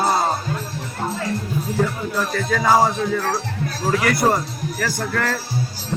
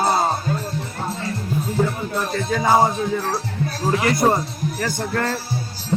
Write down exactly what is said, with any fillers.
त्याचे नाव असं जे रोडगेश्वर हे सगळे